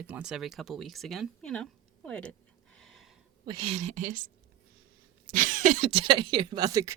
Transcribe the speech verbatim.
once every couple weeks again. You know, way it, way it is. Did I hear about the